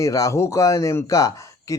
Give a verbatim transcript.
राहू काळ नेमका की